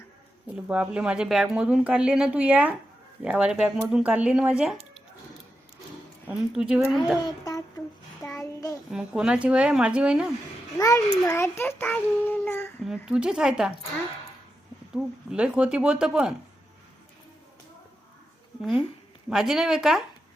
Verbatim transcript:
बापले माझ्या बॅगमधून काढले ना तू, या यावाल्या बॅगमधून काढले ना माझ्या. आणि तुझी होय म्हणतात, मग कोणाची होय? माझी होय ना. तुझेच आहे का? तू लय खोती बोलत पण. माझी नाही होय का?